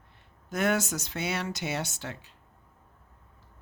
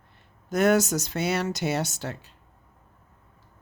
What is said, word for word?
This is fantastic.